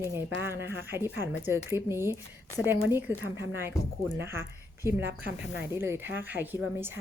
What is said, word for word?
ยังไงบ้างนะคะใครที่ผ่านมาเจอคลิปนี้แสดงว่านี่คือคำทำนายของคุณนะคะพิมพ์รับคำทำนายได้เลยถ้าใครคิดว่าไม่ใช่